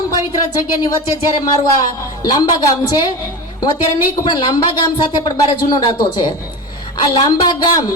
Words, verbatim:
પવિત્ર જગ્યાની વચ્ચે જ્યારે મારું આ લાંબા ગામ છે, હું અત્યારે નહીં કહું પણ લાંબા ગામ સાથે પણ મારે જૂનો નાતો છે. આ લાંબા ગામ